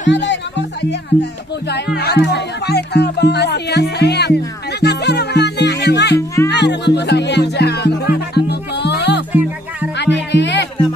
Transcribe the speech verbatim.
Ada yang nggak mau sayang ada. Pujain ada. Baik kabar. Masih sayang. Nah kasih ada mana yang baik. Ada nggak mau sayang. Ada deh.